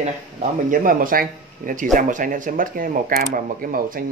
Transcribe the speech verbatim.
này đó, mình nhấn vào màu xanh, chỉ ra màu xanh nó sẽ mất cái màu cam và một cái màu xanh